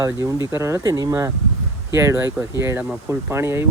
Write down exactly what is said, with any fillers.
જે ઊંડી કરવા નથી ને એમાં હિયાડો આવ્યો, હિયાડામાં ફૂલ પાણી આવ્યું.